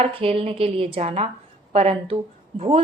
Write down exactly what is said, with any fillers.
खेलने के लिए जाना, परंतु भूल